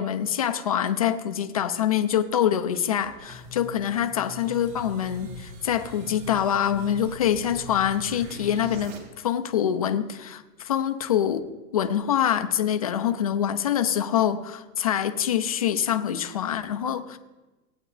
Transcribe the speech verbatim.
我们下船在普吉岛上面就逗留一下，就可能他早上就会帮我们在普吉岛啊，我们就可以下船去体验那边的风土文风土文化之类的，然后可能晚上的时候才继续上回船，然后